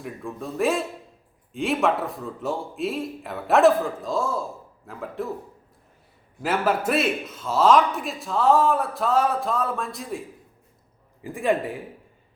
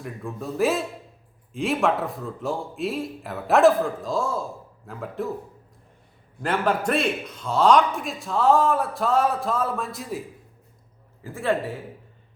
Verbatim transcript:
Content ఉంటుంది ఈ butter ఫ్రూట్లో, ఈ avocado ఫ్రూట్లో. Number two. Number three, హార్ట్కి చాలా చాలా చాలా మంచిది. ఎందుకంటే